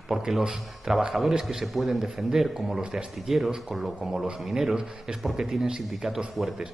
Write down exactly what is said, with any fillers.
Porque los trabajadores que se pueden defender, como los de astilleros, como los mineros, es porque tienen sindicatos fuertes.